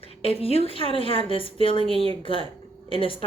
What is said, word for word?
If you kind of have this feeling in your gut and it starts